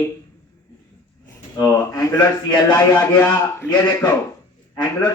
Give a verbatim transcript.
तो angular C L I आ गया, ये देखो एंगुलर